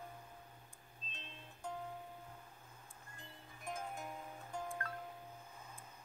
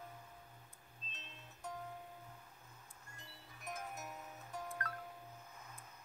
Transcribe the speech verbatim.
(no speech)